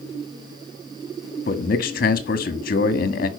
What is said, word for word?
What mixed transports of joy and